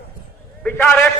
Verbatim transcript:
বিচার